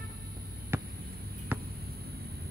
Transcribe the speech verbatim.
(no speech)